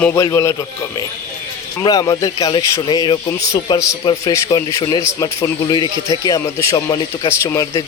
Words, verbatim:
মোবাইলওয়ালা dot কমে আমরা আমাদের কালেকশনে এরকম সুপার সুপার ফ্রেশ কন্ডিশনের স্মার্টফোনগুলোই রেখে থাকি আমাদের সম্মানিত কাস্টমারদের